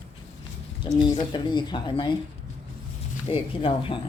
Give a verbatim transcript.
จะมีลอตเตอรี่ขายไหมเลขที่เราหา